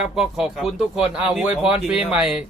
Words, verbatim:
ครับก็ขอบคุณทุกคนเอาอวยพรปีใหม่